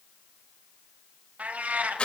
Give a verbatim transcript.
(no speech)